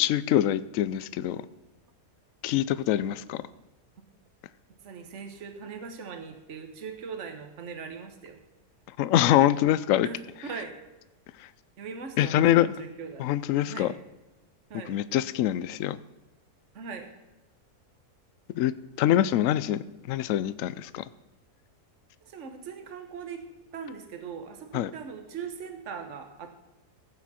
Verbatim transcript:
宗教代って言うんですけど、聞いたことありますか？まさに先週種子島に行って宇宙兄弟のパネルありましたよ。本当ですか？はい。読みましえ、たもん、種が、宇宙兄弟。本当ですか？はい。はい。僕めっちゃ好きなんですよ。はい。う、種子島何し、何されに行ったんですか？私も普通に観光で行ったんですけど、あそこはい。ってあの宇宙センターがあっ